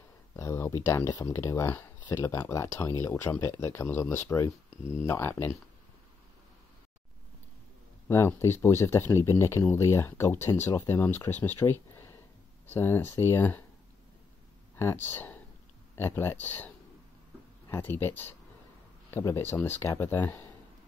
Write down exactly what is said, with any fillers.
Though I'll be damned if I'm going to uh, fiddle about with that tiny little trumpet that comes on the sprue. Not happening. Well, these boys have definitely been nicking all the uh, gold tinsel off their mum's Christmas tree. So that's the uh, hats, epaulets, hatty bits, a couple of bits on the scabbard there,